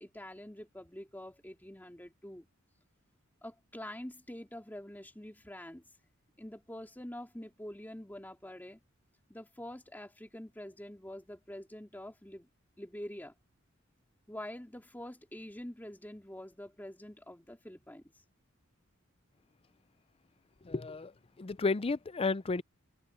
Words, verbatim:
Italian Republic of eighteen hundred two, a client state of revolutionary France, in the person of Napoleon Bonaparte. The first African president was the president of Lib- Liberia, while the first Asian president was the president of the Philippines. Uh, in the twentieth and twenty